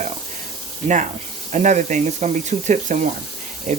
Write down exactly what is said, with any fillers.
Now, another thing, it's going to be two tips in one. If